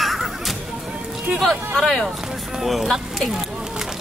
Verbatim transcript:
그거 알아요. 뭐요? 라땡.